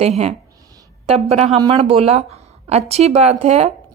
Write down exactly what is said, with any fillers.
सकते हैं। तब ब्राह्मण बोला, अच्छी बात है,